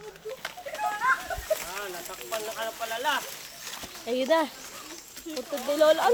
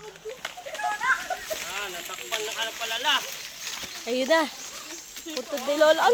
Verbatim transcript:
Ah, natakpan na ka na palala. Ayun na. Putod ni Lola.